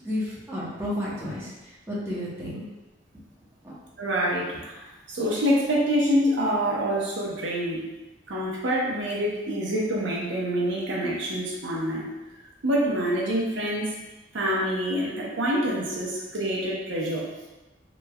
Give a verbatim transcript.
give or provide to us. What do you think? Right. Social expectations are also draining. Comfort made it easy to maintain mini connections online, but managing friends, family, and acquaintances created pressure.